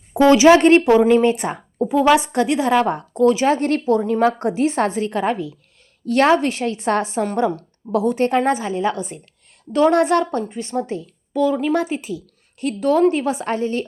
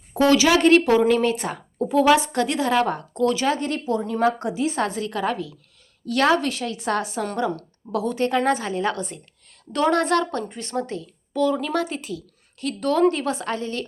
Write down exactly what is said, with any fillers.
कोजागिरी पौर्णिमेचा उपवास कधी धरावा, कोजागिरी पौर्णिमा कधी साजरी करावी याविषयीचा संभ्रम बहुतेकांना झालेला असेल. दोन हजार पंचवीस मध्ये पौर्णिमा तिथी ही दोन दिवस आलेली